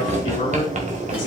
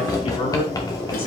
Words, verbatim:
Trustee Herbert?